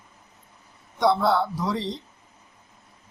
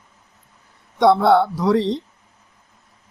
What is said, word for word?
তো আমরা ধরি